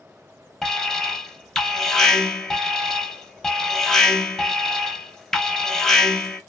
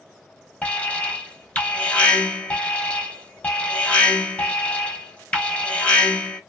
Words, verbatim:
(no speech)